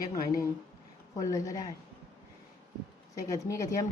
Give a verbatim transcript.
เล็กหน่อยหนึ่งคนเลยก็ได้ใส่กระมีกระเทียม